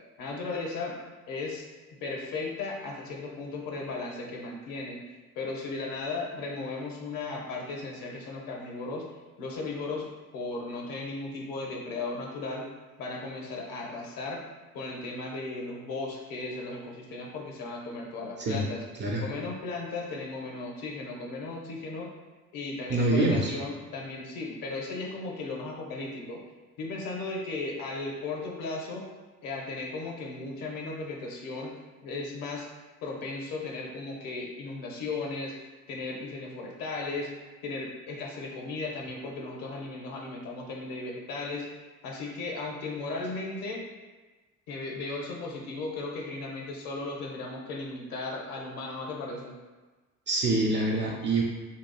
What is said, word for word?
La naturaleza es perfecta hasta cierto punto por el balance que mantiene, pero si de la nada removemos una parte esencial que son los carnívoros, los herbívoros, por no tener ningún tipo de depredador natural, van a comenzar a arrasar con el tema de los bosques, de los ecosistemas, porque se van a comer todas las Sí, plantas. Con claro. menos plantas tenemos menos oxígeno, con menos oxígeno y también No vivimos. contaminación, también sí, pero ese ya es como que lo más apocalíptico. Estoy pensando de que al corto plazo eh, al tener como que mucha menos vegetación, es más propenso tener como que inundaciones, tener incendios forestales, tener escasez de comida también porque nosotros aliment- nos alimentamos también de vegetales. Así que aunque moralmente que ve- veo eso positivo, creo que genuinamente solo lo tendríamos que limitar al humano, ¿no te parece? Sí, la verdad. Y